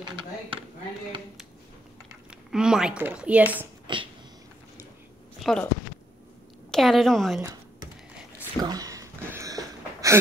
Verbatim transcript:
Michael, yes. Hold up. Got it on. Let's go.